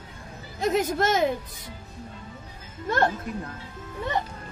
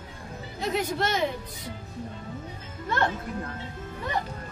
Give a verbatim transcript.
Look, it's a bird. Look. Look.